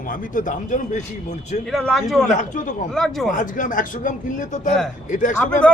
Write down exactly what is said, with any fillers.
আমি তো দাম যেন বেশি বলছেন, এটা লাগছে লাগছে তো কম, লাগছে পাঁচ গ্রাম একশো গ্রাম কিনলে তো তার এটা একশো গ্রাম